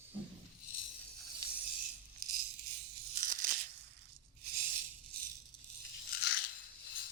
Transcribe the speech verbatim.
(no speech)